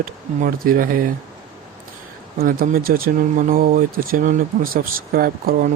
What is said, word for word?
મળતી રહે. અને તમે જો ચેનલમાં નવા હોય તો ચેનલને પણ સબસ્ક્રાઈબ કરવાનું